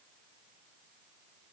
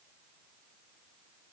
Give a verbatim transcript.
(no speech)